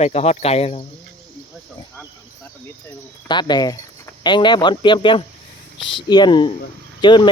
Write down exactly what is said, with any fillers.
ไปกระฮอดไก่แล้วตาดแดงanh nè bọn piêm piêm yên chơi